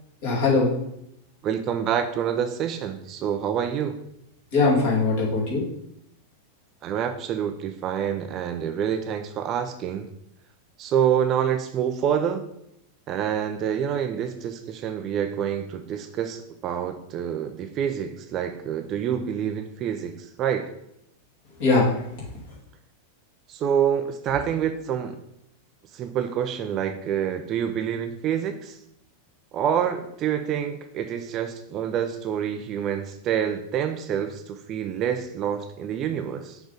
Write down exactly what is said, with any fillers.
Yeah, hello. Welcome back to another session. So, how are you? Yeah, I'm fine. What about you? I'm absolutely fine and really thanks for asking. So, now let's move further. And uh, you know, in this discussion, we are going to discuss about uh, the physics. Like, uh, do you believe in physics, right? Yeah, So, starting with some simple question like, uh, do you believe in physics? Or do you think it is just all the story humans tell themselves to feel less lost in the universe?